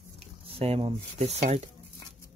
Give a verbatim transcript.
Same on this side.